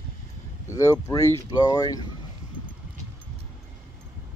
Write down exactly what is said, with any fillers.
A little breeze blowing.